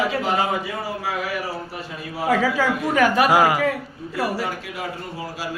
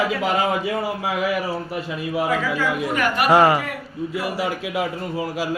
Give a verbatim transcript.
ਅੱਜ ਬਾਰਾਂ ਵਜੇ ਹੁਣ ਮੈਂ ਕਿਹਾ ਯਾਰ ਹੁਣ ਤਾਂ ਸ਼ਨੀਵਾਰ ਅੱਛਾ ਟੈਂਪੂ ਲਿਆਂਦਾ ਤੜਕੇ ਦੂਜੇ ਦਿਨ ਤੜਕੇ ਡਾਕਟਰ ਨੂੰ ਫੋਨ ਕਰ